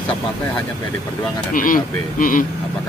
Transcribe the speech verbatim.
Partai hanya P D Perjuangan dan P K B. Mm-hmm. Apakah